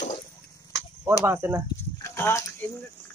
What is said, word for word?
और वहां से ना